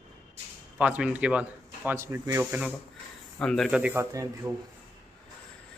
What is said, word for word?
पाँच मिनट के बाद, पाँच मिनट में ओपन होगा। अंदर का दिखाते हैं व्यू।